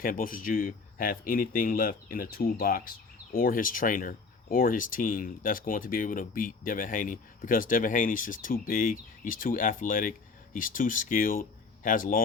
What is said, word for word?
Kambosos Junior have anything left in the toolbox, or his trainer, or his team that's going to be able to beat Devin Haney, because Devin Haney's just too big, he's too athletic, he's too skilled, has long